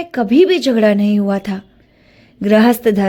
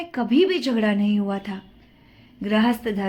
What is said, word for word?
कभी भी झगड़ा नहीं हुआ था। गृहस्थ